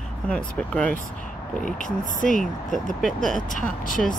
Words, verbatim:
I know it's a bit gross, but you can see that the bit that attaches